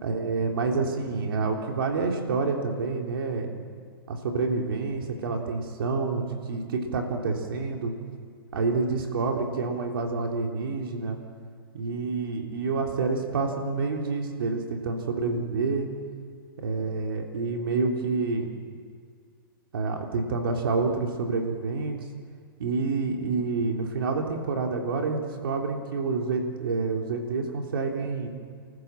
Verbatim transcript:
É, mas assim, é, o que vale é a história também, né? A sobrevivência, aquela tensão de que o que está acontecendo. Aí eles descobrem que é uma invasão alienígena e, e a série se passa no meio disso, deles tentando sobreviver é, e meio que é, tentando achar outros sobreviventes. E, e no final da temporada agora eles descobrem que os, E- é, os E Tês conseguem